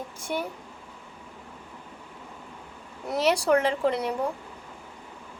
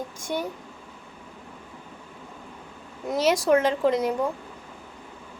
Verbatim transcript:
নিচ্ছি, নিয়ে শোল্ডার করে নেব।